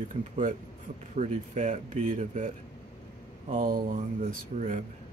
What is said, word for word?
You can put a pretty fat bead of it all along this rib.